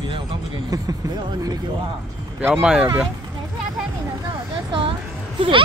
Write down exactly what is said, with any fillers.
你看，我刚不给你。没有啊，你没给我啊。不要卖了，不要。每次要签名的时候，我就说。这个。